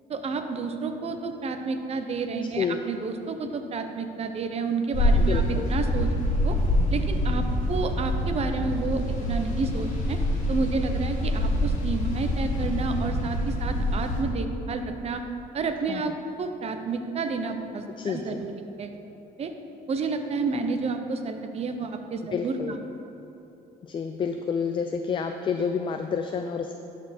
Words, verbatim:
तो आप दूसरों को तो प्राथमिकता दे रहे हैं, जी, अपने दोस्तों को तो प्राथमिकता दे रहे हैं, उनके बारे में आप बिल्कुल। इतना सोच रहे हो, लेकिन आपको आपके बारे में वो इतना नहीं सोच रहे हैं। तो मुझे लग रहा है कि आपको सीमाएँ तय करना और साथ ही साथ आत्म देखभाल रखना और अपने हाँ, आप को प्राथमिकता देना बहुत ज़्यादा जी, जी, ज़रूरी है। पे मुझे लगता है मैंने जो आपको सलाह दी है, वो आपके ज़रूर बिल्कुल। काम जी, बिल्कुल, जैसे कि आपके जो भी मार्गदर्शन और